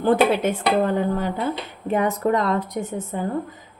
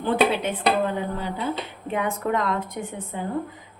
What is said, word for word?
మూత పెట్టేసుకోవాలన్నమాట. గ్యాస్ కూడా ఆఫ్ చేసేసాను.